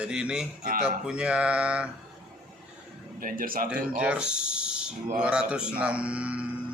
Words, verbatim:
Jadi ini kita ah. punya Danger satu dua ratus enam